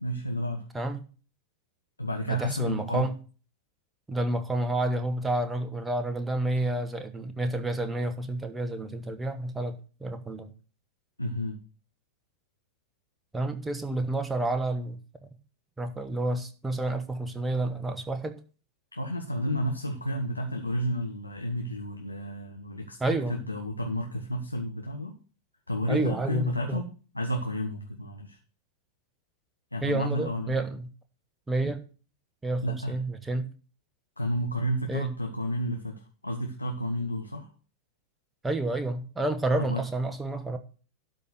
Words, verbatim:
ماشي حلو اه. تمام. وبعد كده هتحسب هتحسب المقام. المقام. ده المقام اهو عادي اهو بتاع الراجل بتاع الراجل ده مية زائد مية تربيع زائد مية وخمسين تربيع زائد ميتين تربيع هيطلع لك الرقم ده. مهم. تمام. تقسم ال اتناشر على الرقم اللي هو اتنين وسبعين ألف وخمسمية ده ناقص واحد. هو احنا استخدمنا نفس القيم بتاعت الاوريجينال ايمج أيوه. والاكستراكتد ووتر مارك في نفس البتاع ده. طب وريني كده أيوه عادي القيم مفهوم. بتاعتهم، عايز اقيمهم كده معلش. يعني هي هم عامة لو دول انا مية مية مية لا، وخمسين ميتين. كانوا مكررين في الثلاث إيه. قوانين اللي فاتوا، قصدي في الثلاث قوانين دول صح؟ أيوه أيوه أنا مكررهم أصلا، أنا أصلا أنا مكرر.